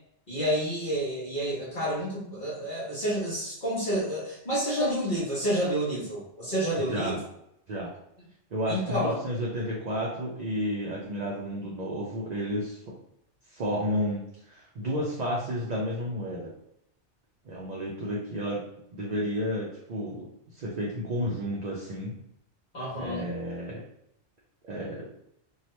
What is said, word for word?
E aí, e aí, cara, muito, é, é, seja, como você, mas você já leu o livro, você já leu o livro, você já leu o Já, livro. já. Eu acho que Então, mil novecentos e oitenta e quatro e Admirável Mundo Novo, eles fo- formam duas faces da mesma moeda. É uma leitura que ela deveria, tipo, ser feita em conjunto, assim. aham. É,